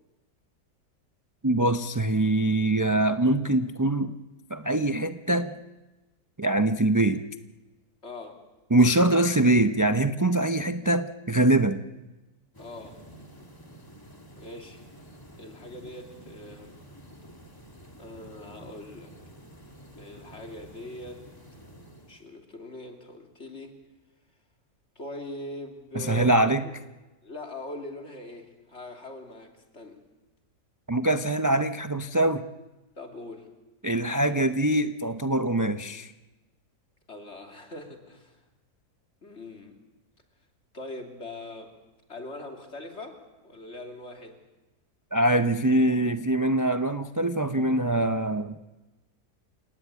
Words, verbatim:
بص، هي ممكن تكون في اي حته، يعني في البيت. اه. ومش شرط بس بيت، يعني هي بتكون في اي حته غالبا. اه ماشي. الحاجة ديت آه، انا هقول لك. الحاجة ديت مش إلكترونية أنت قلت لي. طيب اسهلها آه، عليك. لا أقول لي لونها إيه، هحاول معاك استنى. ممكن اسهلها عليك حاجه بسيطه قوي. طب قول. الحاجه دي تعتبر قماش. الله. مم. طيب آه، ألوانها مختلفة ولا ليها لون واحد؟ عادي، في في منها الوان مختلفه وفي منها